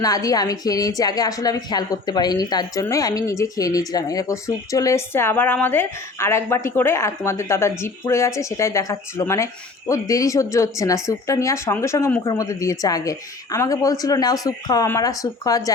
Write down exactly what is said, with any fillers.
না দিয়ে আমি খেয়ে নিয়েছি। আগে আসলে আমি খেয়াল করতে পারিনি, তার জন্যই আমি নিজে খেয়ে নিয়েছিলাম। এরকম স্যুপ চলে এসছে আবার আমাদের আর এক বাটি করে, আর তোমাদের দাদার জিভ পুড়ে গেছে সেটাই দেখাচ্ছিলো। মানে ওর দেরি সহ্য হচ্ছে না, স্যুপটা নেওয়ার সঙ্গে সঙ্গে মুখের মধ্যে দিয়েছে। আগে আমাকে বলছিল নাও স্যুপ খাওয়া, আমার আর স্যুপ খাওয়ার